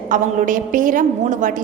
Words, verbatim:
அவங்களுடைய பேரை மூணு வாட்டி